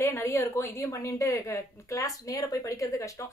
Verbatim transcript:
நிறைய இருக்கும். இதையும் பண்ணிட்டு கிளாஸ் நேர போய் படிக்கிறது கஷ்டம்.